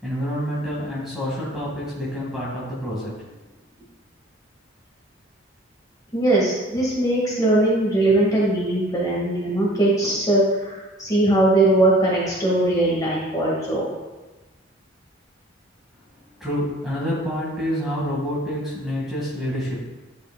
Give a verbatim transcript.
Environmental and social topics became part of the project. Yes, this makes learning relevant and meaningful, and you know, kids uh, see how their work connects to real life also. True. Another point is how robotics nurtures leadership.